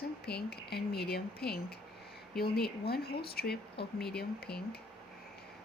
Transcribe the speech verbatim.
pink and medium pink. You'll need one whole strip of medium pink,